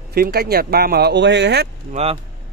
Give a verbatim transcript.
Phim cách nhiệt ba M ok hết, vâng.